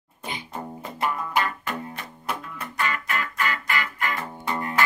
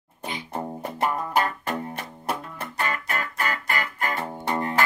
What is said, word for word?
(no speech)